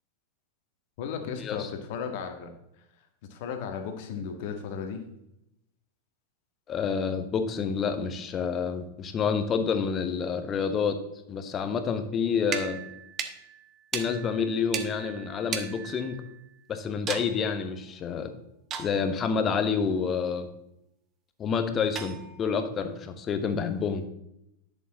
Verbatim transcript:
بقول لك يا ايه اسطى، يس. بتتفرج على بتتفرج على بوكسنج وكده الفترة دي؟ آه بوكسنج، لا مش آه مش نوع المفضل من ال- الرياضات، بس عامة في آه في ناس بميل ليهم يعني من عالم البوكسنج، بس من بعيد يعني مش آه زي محمد علي و- آه، ومايك تايسون، دول أكتر شخصيتين بحبهم.